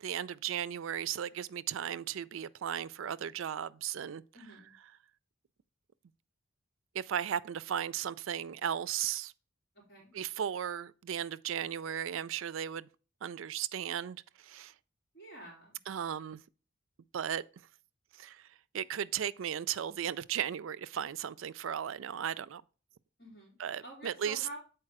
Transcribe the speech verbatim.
the end of January, so that gives me time to be applying for other jobs, and Mhm. if I happen to find something else Okay. before the end of January, I'm sure they would understand. Yeah. Um, but it could take me until the end of January to find something for all I know. I don't know. Mhm. But Oh, at really? So least how